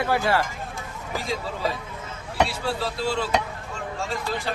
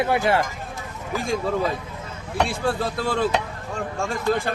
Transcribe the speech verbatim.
কয়টা? বুঝছেন বড় ভাই, ইলিশ মাছ যত বড় বাবার